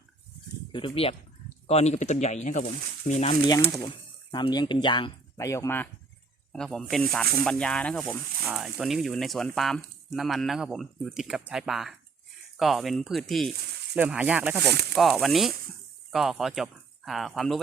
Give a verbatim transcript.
อยู่เรียบๆก้อนนี้ก็เป็นต้นใหญ่นะครับผมมีน้ำเลี้ยงนะครับผมน้ำเลี้ยงเป็นยางไหลออกมานะครับผมเป็นศาสตร์ภูมิปัญญานะครับผมอ่าตัวนี้ก็อยู่ในสวนปาล์มน้ำมันนะครับผมอยู่ติดกับชายป่าก็เป็นพืชที่เริ่มหายากแล้วครับผมก็วันนี้ก็ขอจบความรู้